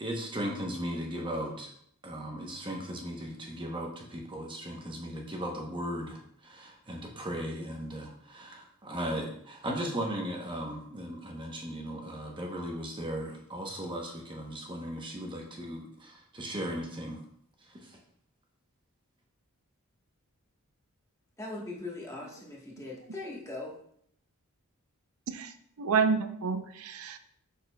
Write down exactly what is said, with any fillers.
it strengthens me to give out. Um, it strengthens me to, to give out to people. It strengthens me to give out the word and to pray. And uh, I, I'm just wondering, um, I mentioned, you know, uh, Beverly was there also last weekend. I'm just wondering if she would like to, to share anything. That would be really awesome if you did. There you go. Wonderful.